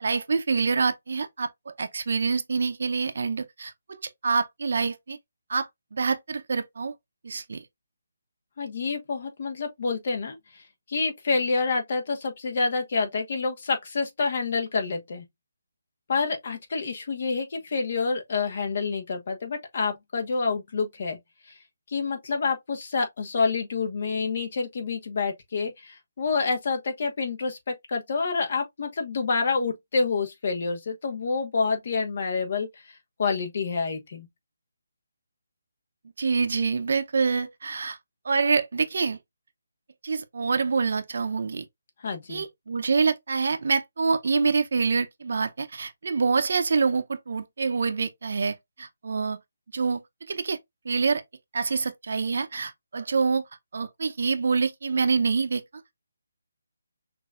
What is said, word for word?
Life में failure आते हैं आपको एक्सपीरियंस देने के लिए एंड कुछ आपकी लाइफ में आप बेहतर कर पाओ इसलिए। हाँ, ये बहुत मतलब बोलते हैं ना कि फेलियर आता है तो सबसे ज्यादा क्या होता है कि लोग सक्सेस तो हैंडल कर लेते हैं, पर आजकल इशू ये है कि फेलियर हैंडल नहीं कर पाते। बट आपका जो आउटलुक है कि मतलब आप उस सॉलिट्यूड में नेचर के बीच बैठ के वो ऐसा होता है कि आप इंट्रोस्पेक्ट करते हो और आप मतलब दोबारा उठते हो उस फेलियर से, तो वो बहुत ही एडमायरेबल क्वालिटी है आई थिंक। जी जी बिल्कुल। और देखिए, एक चीज़ और बोलना चाहूँगी हाँ जी। कि मुझे लगता है, मैं तो ये मेरे फेलियर की बात है, मैंने बहुत से ऐसे लोगों को टूटते हुए देखा है। अ, जो क्योंकि देखिए, फेलियर एक ऐसी सच्चाई है अ, जो अ, कोई ये बोले कि मैंने नहीं देखा,